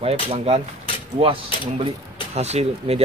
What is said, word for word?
Baik pelanggan puas membeli hasil media